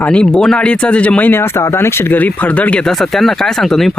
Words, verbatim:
आणि बोंड अडीचा जे महिने असतात अनेक शेतकरी फरदड घेत असतात, त्यांना काय सांगता तुम्ही?